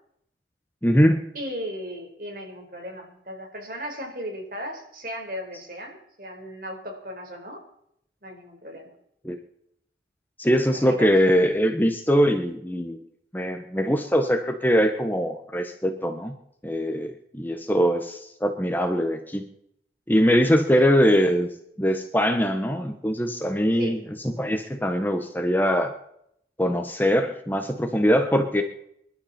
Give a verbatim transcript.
Ujú. Y, y no hay ningún problema. Entonces, las personas sean civilizadas, sean de donde sean, sean autóctonas o no, no hay ningún problema. Sí, eso es lo que he visto y, y me, me gusta, o sea, creo que hay como respeto, ¿no? Eh, y eso es admirable de aquí. Y me dices que eres de, de España, ¿no? Entonces, a mí Sí, es un país que también me gustaría conocer más a profundidad porque